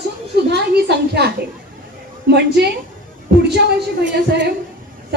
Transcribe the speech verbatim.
सुद्धा ही संख्या आहे. म्हणजे पुढच्या वर्षी भैयासाहेब